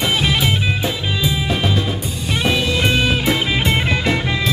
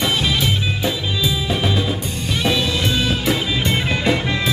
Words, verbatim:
(no speech)